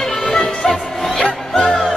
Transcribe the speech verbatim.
(no speech)